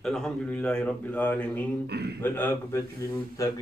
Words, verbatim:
Elhamdülillahi Rabbil alemin. Vel akıbetü lil muttaqin.